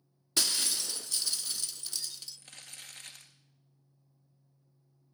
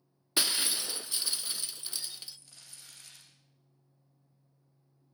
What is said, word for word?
(no speech)